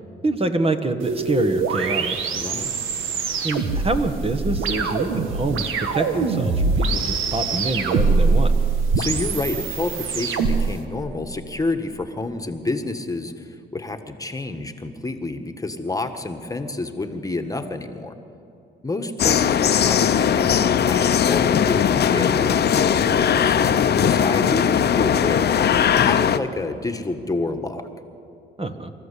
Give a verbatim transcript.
Seems like it might get a bit scary or chaotic. And how would businesses live in homes protect themselves from people just popping in wherever they want? So you're right, if teleportation became normal, security for homes and businesses would have to change completely because locks and fences wouldn't be enough anymore. Most places like a digital door lock. Uh-huh.